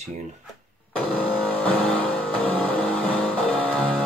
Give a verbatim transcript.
tune.